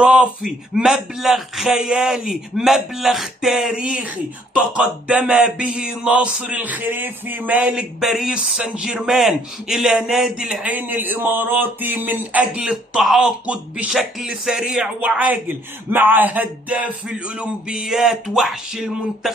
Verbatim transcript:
خرافي، مبلغ خيالي، مبلغ تاريخي تقدم به ناصر الخليفي مالك باريس سان جيرمان إلى نادي العين الإماراتي من أجل التعاقد بشكل سريع وعاجل مع هداف الأولمبيات وحش المنتخب